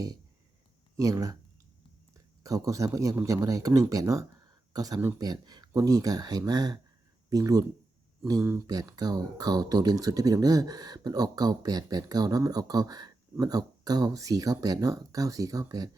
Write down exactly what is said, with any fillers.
เอียงล่ะเขาเก้าสามก็เอียงผมจำบ่ได้กับหนึ่งแปดเนาะเก้าสาม หนึ่งแปดคนนี้ก็ให้มาวิ่งรูดหนึ่งแปดเก้าเข้าตัวเด่นสุดได้พี่น้องเด้อมันออกเก้าแปดแปดเก้าเนาะมันออกเก้ามันออกเก้าสี่เก้าแปดเนาะเก้าสี่เก้าแปด